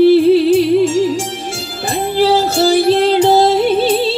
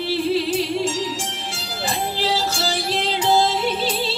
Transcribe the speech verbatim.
但愿和一